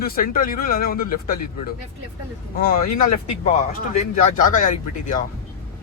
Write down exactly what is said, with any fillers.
ಇದು ಸೆಂಟ್ರಲ್ ಇರು ಇಲ್ಲ ಒಂದು ಲೆಫ್ಟ್ ಅಲ್ಲಿ ಇದ್ಬಿಡು. ಇನ್ನ ಲೆಫ್ಟಿಗೆ ಬಾ, ಅಷ್ಟು ಲೇನ್ ಜಾಗ ಯಾರಿಗೆ ಬಿಟ್ಟಿದ್ಯಾ?